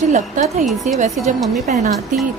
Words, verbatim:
मुझे लगता था इजी, वैसे जब मम्मी पहनाती